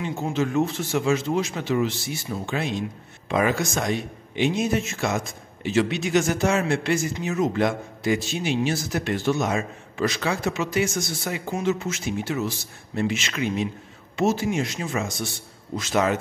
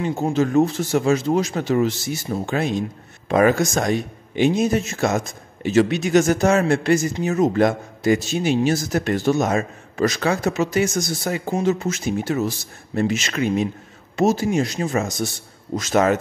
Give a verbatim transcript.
kundër luftës së vazhdueshme të Rusisë në Ukrainë. Para kësaj, e njëjta gjykatë e gjobiti gazetar me pesëdhjetë mijë rubla, tetëqind e njëzet e pesë dollar, për shkak të protestës së saj kundër pushtimit rus me mbi shkrimin "Putini është një vrasës". Ushtarët